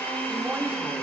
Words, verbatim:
Moin Paul.